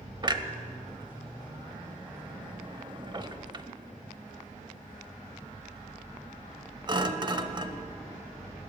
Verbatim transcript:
(no speech)